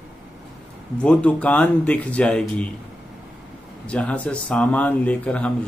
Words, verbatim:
वो दुकान दिख जाएगी जहां से सामान लेकर हम